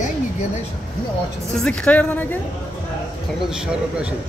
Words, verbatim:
Yangi geniş, yine açıldı. Sizniki qayerdan aka? Qirg'iz Sharroplash.